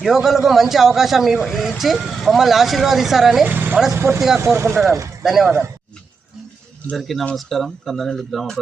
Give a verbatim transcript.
యువకులకు మంచి అవకాశం ఇచ్చి మమ్మల్ని ఆశీర్వాదిస్తారని మనస్ఫూర్తిగా కోరుకుంటున్నాను. ధన్యవాదాలు. అందరికీ నమస్కారం. కందనల్లి గ్రామ